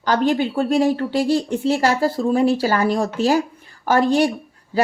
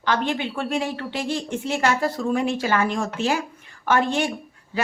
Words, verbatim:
अब ये बिल्कुल भी नहीं टूटेगी, इसलिए कहा था शुरू में नहीं चलानी होती है। और ये